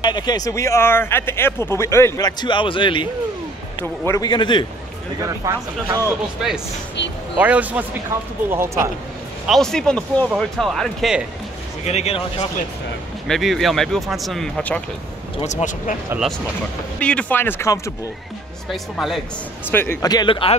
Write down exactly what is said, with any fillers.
Right, okay, so we are at the airport, but we're early. We're like two hours early. So what are we gonna do? We're gonna find some comfortable space. Ariel just wants to be comfortable the whole time. I will sleep on the floor of a hotel. I don't care. We're gonna get hot chocolate. Maybe, yeah, maybe we'll find some hot chocolate. Do you want some hot chocolate? I love some hot chocolate. What do you define as comfortable? Space for my legs. Spa okay, look, I have